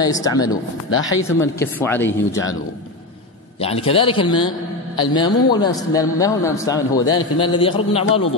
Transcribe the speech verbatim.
يستعمل لا حيثما الكف عليه يجعل. يعني كذلك الماء الماء هو الماء المستعمل هو ذلك الماء الذي يخرج من أعضاء الوضوء.